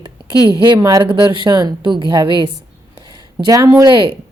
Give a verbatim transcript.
की हे मार्गदर्शन तू घ्यावेस, ज्यामुळे